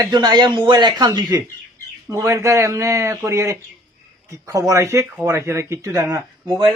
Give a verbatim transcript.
একজন আইয়া মোবাইল একখান দিছে মোবাইল কার এমনি করিয়ে কি খবর আইছে খবর আইছে কিচ্ছু জানা মোবাইল